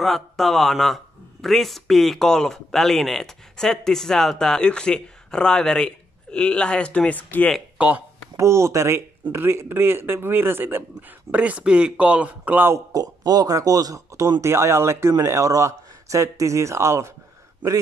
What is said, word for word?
Seurattavana Frisbee Golf-välineet. Setti sisältää yksi raiveri lähestymiskiekko, puuteri, ri, ri, ri, Frisbee Golf-glaukku. Vuokra kuusi tuntia ajalle kymmenen euroa. Setti siis Alf.